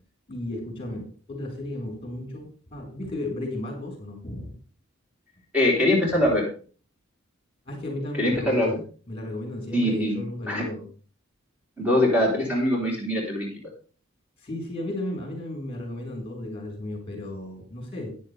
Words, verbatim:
Y escúchame, otra serie que me gustó mucho. Ah, ¿viste Breaking Bad vos o no? Eh, quería empezar a ver. Ah, es que a mí también me Quería empezar a ver. recomiendan, me la recomiendan siempre Sí, y yo sí. nunca la veo. Dos de cada tres amigos me dicen, mírate Breaking Bad. Sí, sí, a mí también, a mí también me recomiendan dos de cada tres amigos, pero no sé.